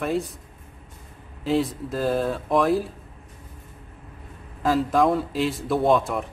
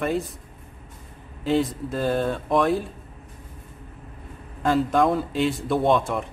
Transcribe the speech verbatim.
phase is the oil and down is the water.